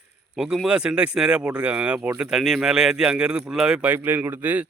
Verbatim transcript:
முக்கு முக்காக சிண்டெக்ஸ் நிறையா போட்டிருக்காங்க. போட்டு தண்ணியை மேலே ஏற்றி அங்கேருந்து ஃபுல்லாகவே பைப் லைன் கொடுத்து